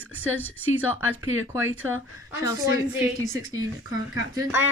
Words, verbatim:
says Caesar as Piliquator. Chelsea fifteen sixteen current captain. I